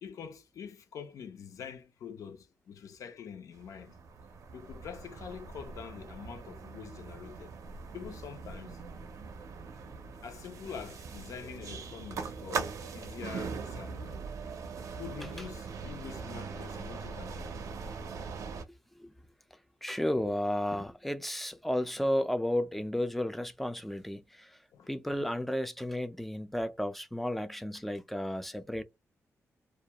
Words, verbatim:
If con- if company design products with recycling in mind, we could drastically cut down the amount of waste generated. Even sometimes, as simple as designing electronics or easier design, could reduce e-waste market significantly. True, uh, it's also about individual responsibility. People underestimate the impact of small actions like uh, separate